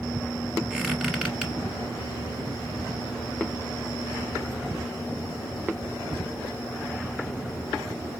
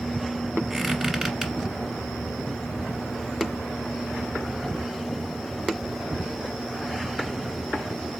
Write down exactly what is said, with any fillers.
(no speech)